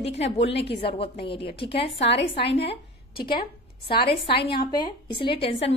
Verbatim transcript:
दिख रहे हैं, बोलने की जरूरत नहीं है डियर, ठीक है। सारे साइन है, ठीक है, सारे साइन यहाँ पे है, इसलिए टेंशन